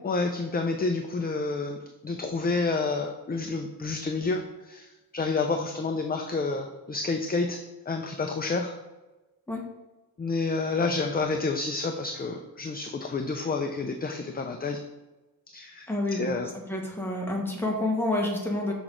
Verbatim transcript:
Ouais, qui me permettait du coup de de trouver, heu, le ju le juste milieu. J'arrivais à avoir justement des marques, heu, de skate skate à un prix pas trop cher. Ouais. Mais, heu, là, j'ai un peu arrêté aussi ça parce que je me suis retrouvé deux fois avec, heu, des paires qui étaient pas ma taille Ah oui, et bon, heu ça peut être, heu, un petit peu encombrant, ouais, justement de